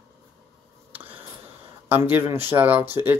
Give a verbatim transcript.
I'm giving a shout out to It